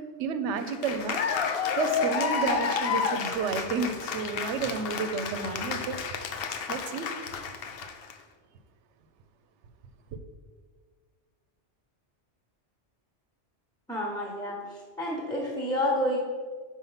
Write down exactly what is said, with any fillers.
even magical, no? There's so many directions this could go, I think. So why don't I move it open now? Okay, let's see. Uh, yeah. And if we are going